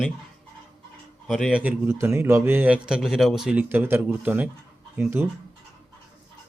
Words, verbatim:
নেই, হরে একের গুরুত্ব নেই, লবে এক থাকলে সেটা অবশ্যই লিখতে হবে, তার গুরুত্ব অনেক, কিন্তু